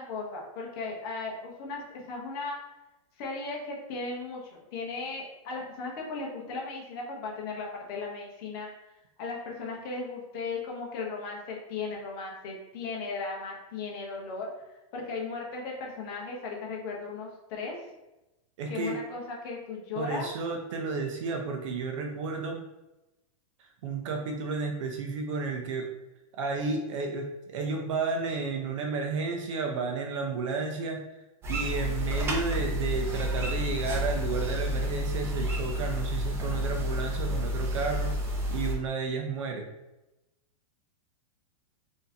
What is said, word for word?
cosa, porque eh, es una, esa es una serie que tiene mucho. Tiene a las personas que pues, les guste la medicina, pues va a tener la parte de la medicina. A las personas que les guste como que el romance tiene romance, tiene drama, tiene dolor, porque hay muertes de personajes, ahorita recuerdo unos tres, Es que es una que cosa que tú por lloras. eso te lo decía, porque yo recuerdo un capítulo en específico en el que ahí eh, ellos van en una emergencia, van en la ambulancia y en medio de, de tratar de llegar al lugar de la emergencia se chocan, no sé si es con otra ambulancia o con otro carro y una de ellas muere.